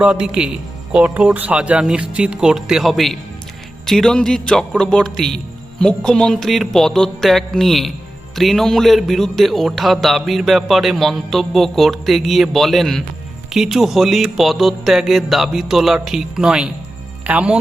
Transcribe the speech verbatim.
অপরাধীকে কঠোর সাজা নিশ্চিত করতে হবে। চিরঞ্জিত চক্রবর্তী মুখ্যমন্ত্রীর পদত্যাগ নিয়ে তৃণমূলের বিরুদ্ধে ওঠা দাবির ব্যাপারে মন্তব্য করতে গিয়ে বলেন, কিছু হলেই পদত্যাগের দাবি তোলা ঠিক নয়। এমন